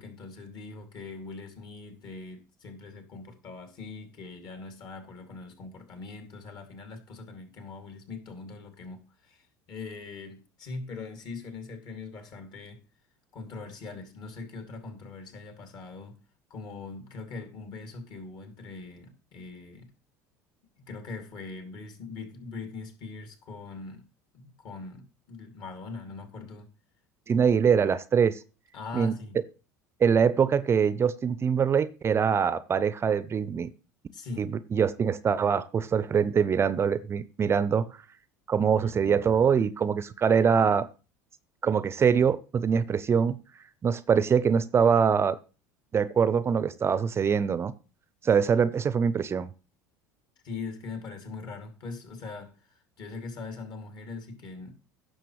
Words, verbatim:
Entonces dijo que Will Smith eh, siempre se comportaba así, que ella no estaba de acuerdo con esos comportamientos. A la final la esposa también quemó a Will Smith, todo el mundo lo quemó. Eh, sí, pero en sí suelen ser premios bastante controversiales. No sé qué otra controversia haya pasado, como creo que un beso que hubo entre, eh, creo que fue Bris- Brit- Britney Spears con, con Madonna, no me acuerdo. Christina Aguilera, las tres. Ah, Min- sí, eh, En la época que Justin Timberlake era pareja de Britney y sí. Br- Justin estaba justo al frente mirándole, mi- mirando cómo sucedía todo y como que su cara era como que serio, no tenía expresión, nos parecía que no estaba de acuerdo con lo que estaba sucediendo, ¿no? O sea, esa, era- esa fue mi impresión. Sí, es que me parece muy raro. Pues, o sea, yo sé que está besando a mujeres y que